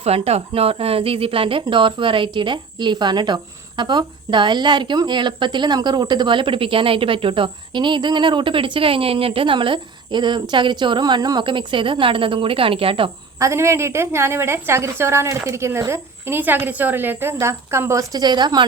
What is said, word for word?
കേട്ടോ. No സീസി plant dwarf വെറൈറ്റിയുടെ ലീഫാണ് കേട്ടോ. അപ്പോൾ ഇതാ എല്ലാവർക്കും എളുപ്പത്തിൽ നമുക്ക് റൂട്ട് ഇതുപോലെ പിടിപ്പിക്കാനായിട്ട് പറ്റും കേട്ടോ. ഇനി ഇതിങ്ങനെ റൂട്ട് പിടിച്ച് കഴിഞ്ഞ് കഴിഞ്ഞിട്ട് നമ്മൾ ഇത് ചകിരിച്ചോറും മണ്ണും ഒക്കെ മിക്സ് ചെയ്ത് നടുന്നതും കൂടി കാണിക്കാം കേട്ടോ. അതിന് വേണ്ടിയിട്ട് ഞാനിവിടെ ചകിരിച്ചോറാണ് എടുത്തിരിക്കുന്നത്. ഇനി ചകിരിച്ചോറിലേക്ക് ഇതാ കമ്പോസ്റ്റ് ചെയ്ത മണ്ണ്